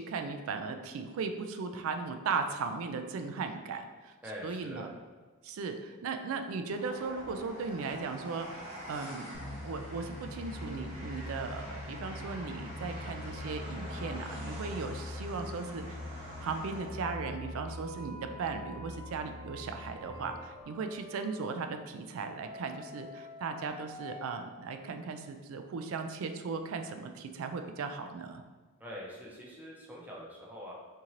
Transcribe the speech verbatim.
看你反而体会不出它那种大场面的震撼感。欸、所以呢，是那那你觉得说，如果说对你来讲说，嗯，我我是不清楚你你的，比方说你在看这些影片啊，你会有希望说是旁边的家人，比方说是你的伴侣，或是家里有小孩的话，你会去斟酌他的题材来看，就是大家都是呃来看看是不是互相切磋，看什么题材会比较好呢？对，是，其实从小的时候啊，